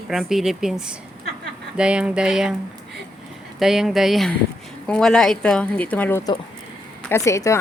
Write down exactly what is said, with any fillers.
From Philippines. Dayang-dayang. Dayang-dayang. Kung wala ito, hindi ito maluto. Kasi ito